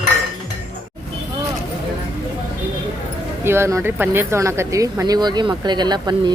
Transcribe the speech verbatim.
ಇವಾಗ ನೋಡ್ರಿ ಪನ್ನೀರ್ ತೊಗೊಳಕತ್ತೀವಿ. ಮನೆಗೆ ಹೋಗಿ ಮಕ್ಕಳಿಗೆಲ್ಲ ಪನ್ನೀರ್